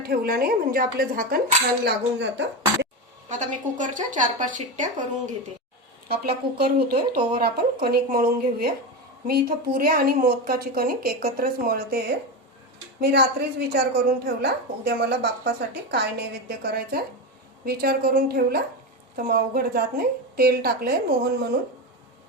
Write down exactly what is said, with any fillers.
ठेवला नाही म्हणजे आपलं झाकण छान लागून जातं. आता मी कुकरच्या चार पाच शिट्ट्या करून घेते. आपला कुकर होतोय तोवर आपण कणिक मळून घेऊया. मी इथं पुऱ्या आणि मोदकाची कणिक एकत्रच मळते. मी रात्रीच विचार करून ठेवला उद्या मला बाप्पासाठी काय नैवेद्य करायचा आहे. विचार करून ठेवला तर मग अवघड जात नाही. तेल टाकलंय मोहन म्हणून.